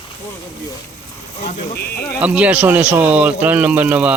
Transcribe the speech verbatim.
અગિયારસો ને સોળ ત્રણ નંબર નવા